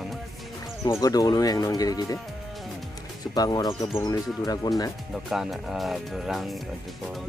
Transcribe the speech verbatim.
Ngoko dulu yang non kiri kiri. Supaya ngorok ke bong ni sudura kuna. Dokan berang itu